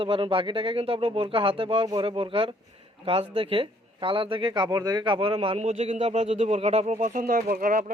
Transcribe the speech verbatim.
পারেন। বাকিটাকে কিন্তু আপনার বোরকা হাতে পাওয়ার পরে বোরকার কাজ দেখে, কালার দেখে, কাপড় দেখে, কাপড়ের মান বুঝে কিন্তু আপনার যদি বোরকাটা আপনার পছন্দ হয় বোরকাটা আপনার